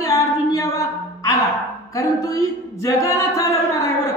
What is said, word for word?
अर्जुन यावा आला, कारण तो जगाला चालवणार आहे.